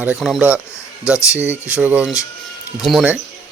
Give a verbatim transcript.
আর এখন আমরা যাচ্ছি কিশোরগঞ্জ ভ্রমণে।